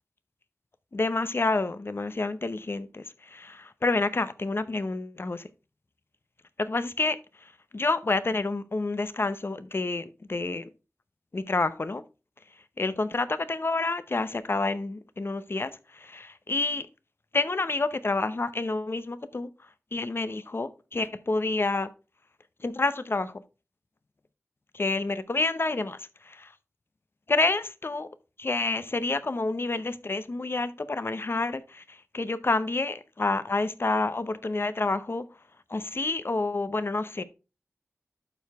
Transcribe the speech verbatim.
Demasiado, demasiado inteligentes. Pero ven acá, tengo una pregunta, José. Lo que pasa es que yo voy a tener un, un descanso de, de mi trabajo, ¿no? El contrato que tengo ahora ya se acaba en, en unos días. Y tengo un amigo que trabaja en lo mismo que tú y él me dijo que podía entrar a su trabajo, que él me recomienda y demás. ¿Crees tú que sería como un nivel de estrés muy alto para manejar que yo cambie a, a esta oportunidad de trabajo así? O bueno, no sé.